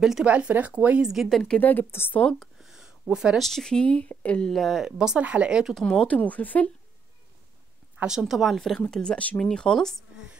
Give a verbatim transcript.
بلت بقى الفراخ كويس جدا كده، جبت الصاج وفرشت فيه البصل حلقات وطماطم وفلفل علشان طبعا الفراخ ما تلزقش مني خالص.